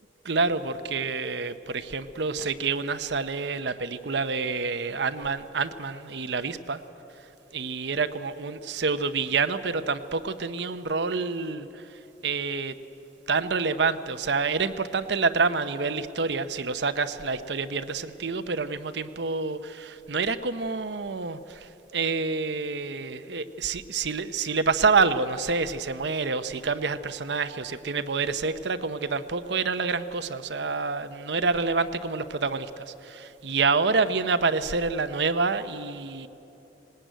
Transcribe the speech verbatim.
Claro, porque, por ejemplo, sé que una sale en la película de Ant-Man, Ant-Man y la avispa, y era como un pseudo villano, pero tampoco tenía un rol eh, tan relevante. O sea, era importante en la trama a nivel de historia. Si lo sacas, la historia pierde sentido, pero al mismo tiempo no era como... eh, eh, si, si, le- si le pasaba algo, no sé, si se muere o si cambias al personaje o si obtiene poderes extra, como que tampoco era la gran cosa, o sea, no era relevante como los protagonistas. Y ahora viene a aparecer en la nueva y